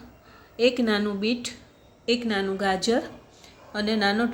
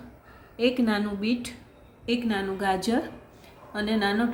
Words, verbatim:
એક નાનું બીટ, એક નાનું ગાજર અને નાનો